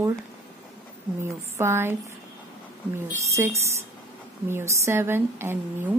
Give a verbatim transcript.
four, mu five, mu six, mu seven, and mu